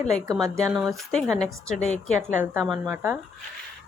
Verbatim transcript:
Like మధ్యాహ్నం వస్తే ఇంకా నెక్స్ట్ డేకి అట్లా వెళ్తామన్నమాట.